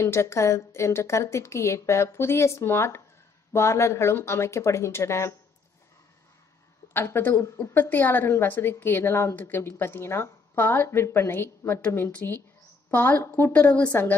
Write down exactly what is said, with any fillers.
என்ற க என்ற கருத்திற்கு ஏற்ப புதிய ஸ்மார்ட் பார்லர்களும் அமைக்கப்படுகின்றன. அடுத்தது உற்பத்தியாளர்கள் வசதிக்கு என்னெல்லாம் வந்திருக்கு அப்படின்னு பார்த்தீங்கன்னா, பால் விற்பனை மட்டுமின்றி பால் கூட்டுறவு சங்க